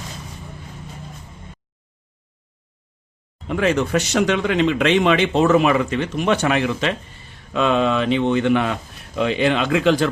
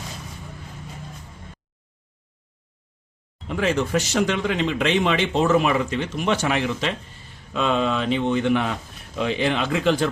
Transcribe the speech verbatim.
ಅಂದರೆ ಇದು ಫ್ರೆಶ್ ಅಂತ ಹೇಳಿದ್ರೆ ನಿಮಗೆ ಡ್ರೈ ಮಾಡಿ ಪೌಡ್ರ್ ಮಾಡಿರ್ತೀವಿ, ತುಂಬ ಚೆನ್ನಾಗಿರುತ್ತೆ. ನೀವು ಇದನ್ನು ಏನು ಅಗ್ರಿಕಲ್ಚರ್